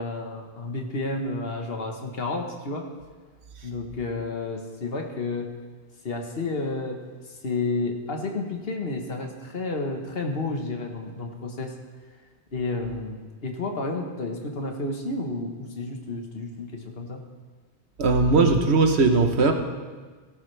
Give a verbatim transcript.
un B P M à genre à cent quarante, tu vois. Donc euh, c'est vrai que c'est assez, euh, c'est assez compliqué, mais ça reste très, euh, très beau, je dirais, dans, dans le process. Et, euh, et toi, par exemple, t'as- est-ce que tu en as fait aussi ou, ou c'est juste, c'était juste une question comme ça? Euh, moi, j'ai toujours essayé d'en faire.